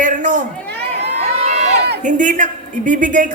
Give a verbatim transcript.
Hindi na ibibigay